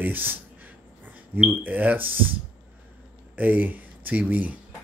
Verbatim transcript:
It's U S A T V.